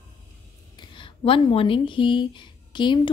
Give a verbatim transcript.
One morning he came to